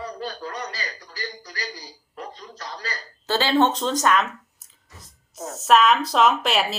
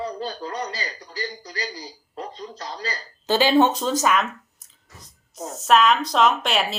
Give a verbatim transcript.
เนี่ยตัวร่องเนี่ยตัวเด่นตัวเด่นนี่หกศูนย์สามเนี่ยตัวเด่นหกศูนย์สามสามสองแปดนี่